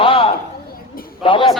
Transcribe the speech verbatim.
Babasaheb